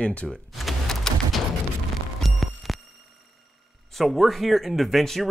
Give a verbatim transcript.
into it. So we're here in DaVinci